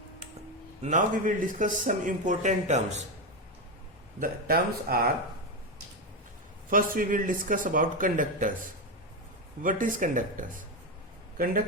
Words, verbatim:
Now we will discuss some important terms. The terms are, first we will discuss about conductors. What is conductors? Conductors